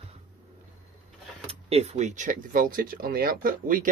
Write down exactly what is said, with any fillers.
If we check the voltage on the output, we get